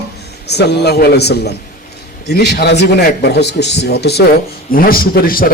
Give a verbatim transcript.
সাল্লাল্লাহু আলাইহি সাল্লাম তিনি সারা জীবনে একবার হজ করছে, অথচ ওনার সুপারিশ